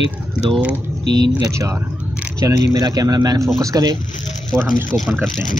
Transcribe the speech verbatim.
एक दो तीन या चार। चलो जी, मेरा कैमरा मैन फोकस करे और हम इसको ओपन करते हैं।